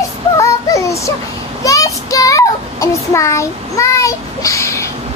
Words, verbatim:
Let's go. And it's my, my.